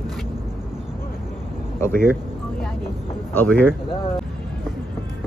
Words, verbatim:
Over here? Oh yeah, it is. Over here? Hello.